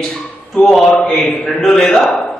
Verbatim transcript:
two or eight రెండు లేదా